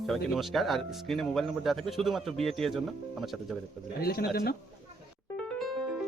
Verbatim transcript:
সবাইকে নমস্কার। আর স্ক্রিনে মোবাইল নম্বর দেওয়া থাকবে, শুধুমাত্র বিয়ে টির জন্য আমার সাথে যোগাযোগ করবেন রিলেশনের জন্য।